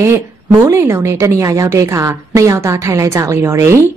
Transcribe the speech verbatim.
မိုးလေလုံနဲ့တနေရာရောက်တဲ့အခါနှစ်ယောက်သားထိုင်လိုက်ကြလေတော့တယ်